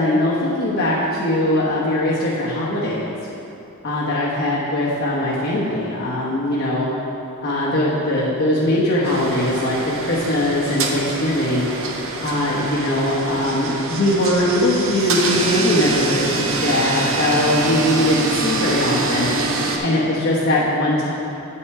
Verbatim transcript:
And now thinking back to uh, various different holidays uh, that I've had with uh, my family, um, you know, uh, the, the those major holidays like the Christmas and Thanksgiving, uh, you know, um, we were able to communicate that uh, we didn't see very often, and it was just that one time.